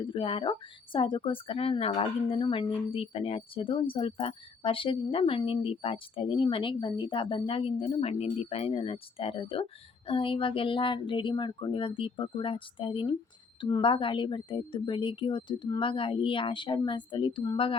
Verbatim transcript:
ಇದ್ರು ಯಾರೋ. ಸೊ ಅದಕ್ಕೋಸ್ಕರ ನಾನು ಅವಾಗಿಂದನೂ ಮಣ್ಣಿನ ದೀಪನೇ ಹಚ್ಚೋದು. ಒಂದು ಸ್ವಲ್ಪ ವರ್ಷದಿಂದ ಮಣ್ಣಿನ ದೀಪ ಹಚ್ತಾ ಇದ್ದೀನಿ. ಮನೆಗೆ ಬಂದಿದ್ದ ಬಂದಾಗಿಂದನೂ ಮಣ್ಣಿನ ದೀಪನೇ ನಾನು ಹಚ್ತಾ ಇರೋದು. ಇವಾಗೆಲ್ಲ ರೆಡಿ ಮಾಡ್ಕೊಂಡು ಇವಾಗ ದೀಪ ಕೂಡ ಹಚ್ತಾ ಇದ್ದೀನಿ. ತುಂಬ ಗಾಳಿ ಬರ್ತಾಯಿತ್ತು ಬೆಳಿಗ್ಗೆ ಹೊತ್ತು, ತುಂಬ ಗಾಳಿ. ಆಷಾಢ ಮಾಸದಲ್ಲಿ ತುಂಬ ಗಾಳಿ